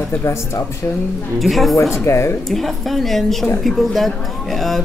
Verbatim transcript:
The best option. Mm-hmm. Do you have fun? To go? Do you have fun and show yeah. people that uh,